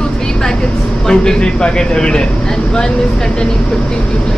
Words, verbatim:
Two, three packets one two to three packets every day. And one is containing fifty people.